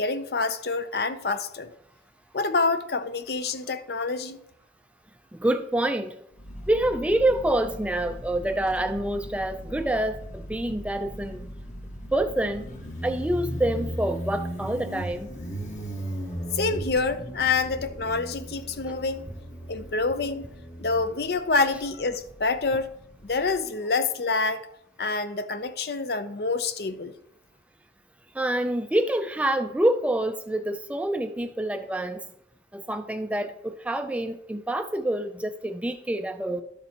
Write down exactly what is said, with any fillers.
getting faster and faster. What about communication technology? Good point. We have video calls now uh, that are almost as good as being there is in person. I use them for work all the time. Same here, and the technology keeps moving, improving. The video quality is better, there is less lag, and the connections are more stable. And we can have group calls with so many people at once, uh, something that would have been impossible just a decade ago.